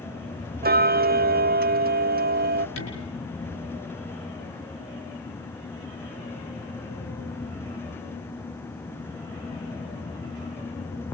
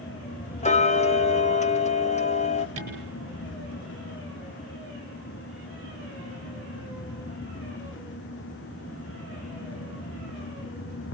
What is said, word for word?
(no speech)